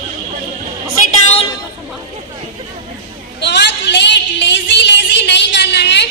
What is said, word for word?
Sit down. बहुत late lazy lazy नहीं करना है,